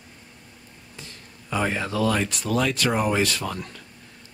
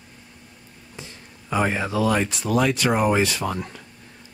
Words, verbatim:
Oh yeah, the lights. The lights are always fun.